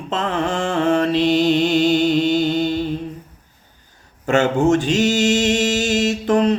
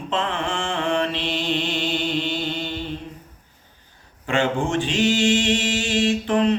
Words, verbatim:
पानी। प्रभु जी तुम